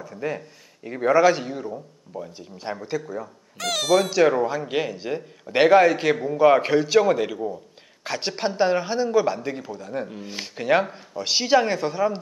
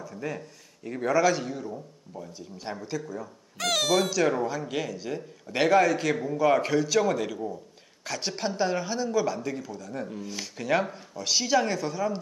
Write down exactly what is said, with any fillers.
같은데 이게 여러 가지 이유로 뭐 이제 좀 잘 못했고요. 두 번째로 한 게 이제 내가 이렇게 뭔가 결정을 내리고 가치 판단을 하는 걸 만들기보다는 음. 그냥 어, 시장에서 사람들